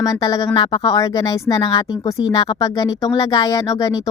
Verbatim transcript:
naman talagang napaka-organized na ng ating kusina kapag ganitong lagayan o ganito